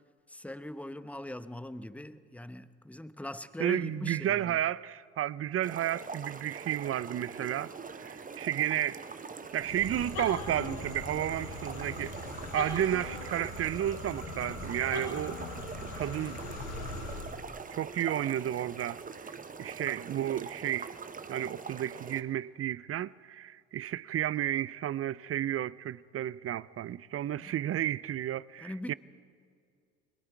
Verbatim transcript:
Selvi boylu mal yazmalım gibi. Yani bizim klasiklere gitmiş. Güzel yani. Hayat, ha, güzel hayat gibi bir film vardı mesela. İşte gene ya şeyi de unutmamak lazım tabii. Havavansızdaki Adile Naşit karakterini de unutmamak lazım. Yani o kadın çok iyi oynadı orada. İşte bu şey hani okuldaki hizmetliği falan. İşte kıyamıyor, insanları seviyor, çocukları falan falan. İşte onlara sigara getiriyor. Yani bir...